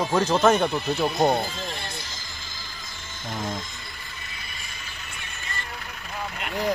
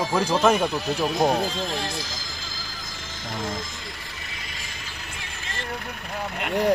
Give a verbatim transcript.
벌이 좋다니까 또 더 좋고. 어.